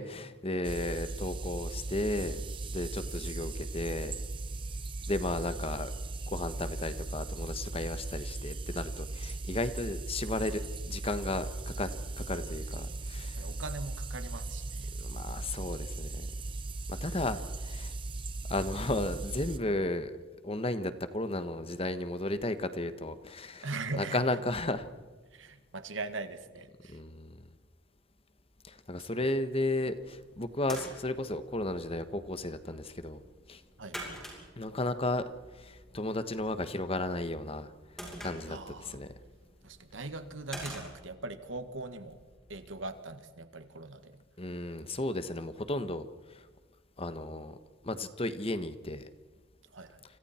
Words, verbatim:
で登校してでちょっと授業受けてでまあなんかご飯食べたりとか友達と会話したりしてってなると意外と縛られる時間がかか、かかるというかお金もかかりますしね。まあそうですね、まあ、ただあの全部オンラインだったコロナの時代に戻りたいかというとなかなか間違いないですね。うんなんかそれで僕はそれこそコロナの時代は高校生だったんですけど、はい、なかなか友達の輪が広がらないような感じだったですね。確かに大学だけじゃなくてやっぱり高校にも影響があったんですね、やっぱりコロナで。うんそうですね、もうほとんどあの、まあ、ずっと家にいて